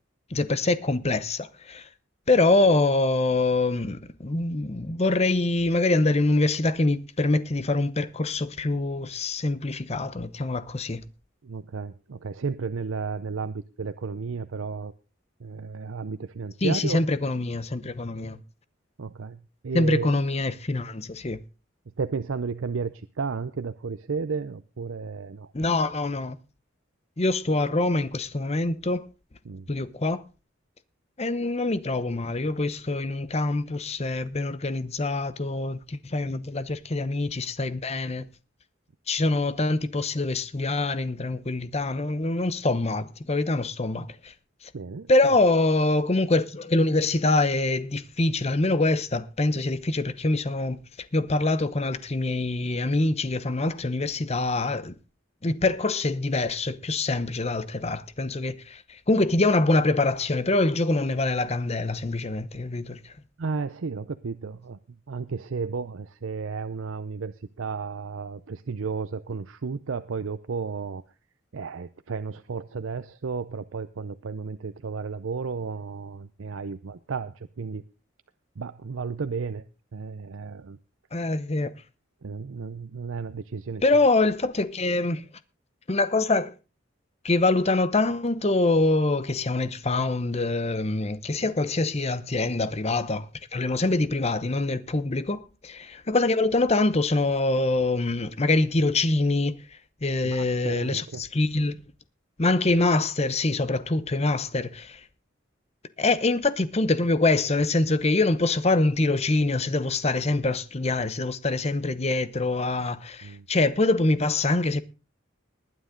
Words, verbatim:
Già per sé è complessa, però mm, vorrei magari andare in un'università che mi permette di fare un percorso più semplificato, mettiamola così. Ok, ok, sempre nel- nell'ambito dell'economia, però eh, ambito Sì, sì, finanziario? sempre economia, sempre economia. Ok. Sempre E economia e finanza, sì. stai pensando di cambiare città anche da fuori sede oppure no? No, no, no. Io sto a Roma in questo momento, Mm. studio qua, e non mi trovo male. Io poi sto in un campus eh, ben organizzato, ti fai una bella cerchia di amici, stai bene. Ci sono tanti posti dove studiare in tranquillità, non, non- non sto male, di qualità non sto male. Bene, bene. Però comunque il fatto che l'università è difficile, almeno questa penso sia difficile perché io mi sono, io ho parlato con altri miei amici che fanno altre università, il percorso è diverso, è più semplice da altre parti, penso che comunque ti dia una buona preparazione, però il gioco non ne vale la candela semplicemente, capito? Ah, sì, ho capito. Anche se, boh, se è una università prestigiosa, conosciuta, poi dopo eh, ti fai uno sforzo adesso, però poi quando poi è il momento di trovare lavoro ne hai un vantaggio, quindi va- valuta bene. Eh, Eh, sì. non non- non è una decisione Però il semplice. fatto è che una cosa che valutano tanto, che sia un hedge fund, ehm, che sia qualsiasi azienda privata, perché parliamo sempre di privati, non del pubblico, una cosa che valutano tanto sono mm, magari i tirocini, Master eh, le soft anche. skill, ma anche i master, sì, soprattutto i master. E, e infatti il punto è proprio questo, nel senso che io non posso fare un tirocinio se devo stare sempre a studiare, se devo stare sempre dietro a... Mm. Cioè, poi dopo mi passa anche se